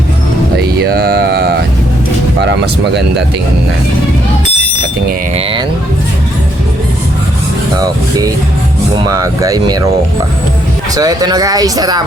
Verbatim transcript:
Ayan. Para mas maganda tingnan. Patingin. Okay. Bumagay. Meron pa. So, ito na guys. Natapos